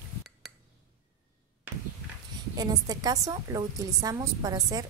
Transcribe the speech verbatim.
En este caso lo utilizamos para hacer